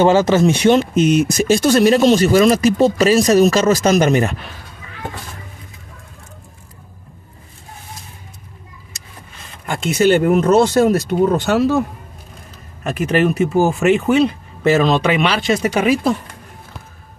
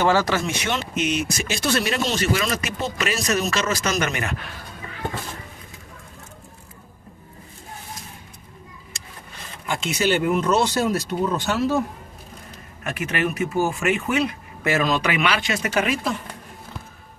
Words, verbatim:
va la transmisión y esto se mira como si fuera una tipo prensa de un carro estándar, mira. Aquí se le ve un roce donde estuvo rozando. Aquí trae un tipo freight wheel, pero no trae marcha este carrito.